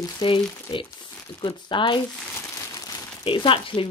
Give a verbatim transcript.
You see, it's a good size. It's actually